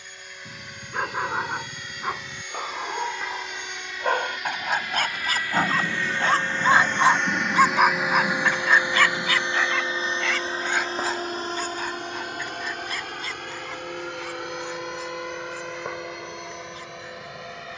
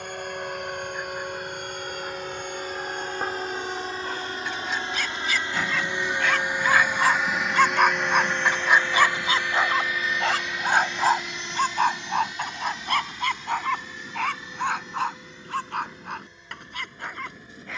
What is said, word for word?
(no speech)